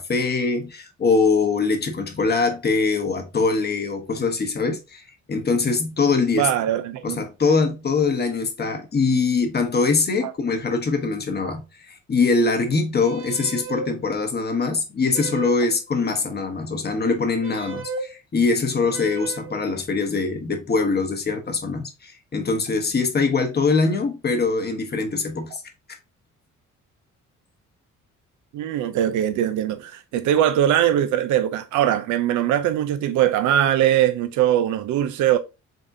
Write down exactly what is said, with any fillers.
café, o leche con chocolate, o atole, o cosas así, ¿sabes? Entonces, todo el día está. Vale, vale, O entiendo. sea, todo, todo el año está. Y tanto ese como el jarocho que te mencionaba. Y el larguito, ese sí es por temporadas nada más. Y ese solo es con masa nada más. O sea, no le ponen nada más. Y ese solo se usa para las ferias de, de pueblos de ciertas zonas. Entonces, sí está igual todo el año, pero en diferentes épocas. Mm, ok, ok, entiendo, entiendo. Está igual todo el año, pero diferentes épocas. Ahora, me, me nombraste muchos tipos de tamales, muchos, unos dulces.